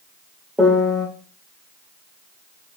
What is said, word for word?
(no speech)